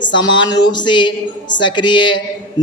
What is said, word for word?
समान रूप से सक्रिय